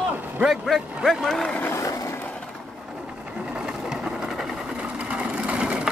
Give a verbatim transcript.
break break break ಮಾಡಿ